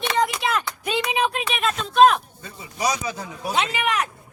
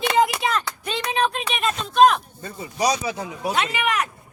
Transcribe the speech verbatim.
योगी क्या फ्री में नौकरी देगा तुमको? बिल्कुल, बहुत बहुत धन्यवाद। धन्यवाद।